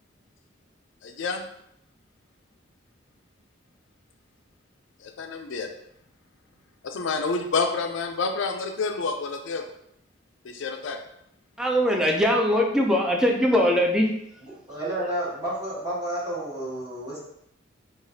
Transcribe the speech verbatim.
Thấy chưa? Eta nam biar. Asma uj bapra man bapra ngerke luak wala ke disyarakat. Ang men ajang ngot cuba, acha cuba lah di. Ala bapra bapra atau